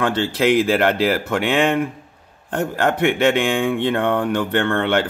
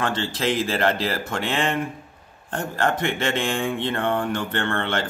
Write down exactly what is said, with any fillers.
one hundred K that I did put in, I, I put that in, you know, November, like the